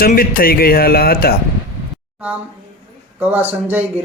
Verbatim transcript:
અચંબિત થઈ ગયેલા હતા. નામ કવા સંજય